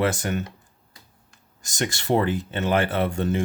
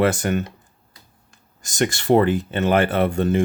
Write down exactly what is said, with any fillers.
Wesson six forty in light of the new